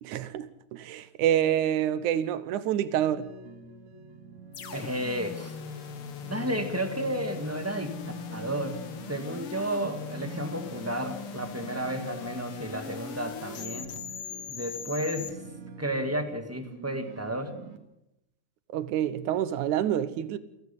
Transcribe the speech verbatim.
Eh, ok, no, no fue un dictador. Eh, dale, creo que no era dictador. Según yo, elección popular, la primera vez al menos y la segunda también. Después creería que sí, fue dictador. Ok, estamos hablando de Hitler.